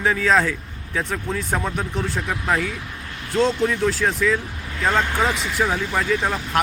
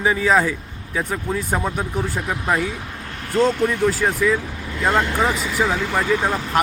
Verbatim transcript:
खंडनीय आहे, त्याचं कोणी समर्थन करू शकत नाही। जो कोणी दोषी असेल त्याला कडक शिक्षा झाली पाहिजे, त्याला